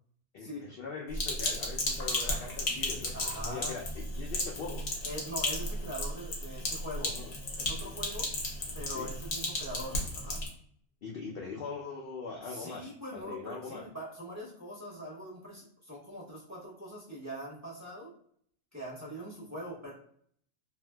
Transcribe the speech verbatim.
Es decir, sí. Yo haber visto que había escuchado de la carta así, y es de este juego. Es, no, es el creador de, de este juego. Es otro juego, pero sí. Es el mismo creador. Ajá. ¿Y, y predijo algo, algo sí, más? Sí, bueno, no, algo sí, más? Son varias cosas, algo de un pres- son como tres, cuatro cosas que ya han pasado, que han salido en su juego, pero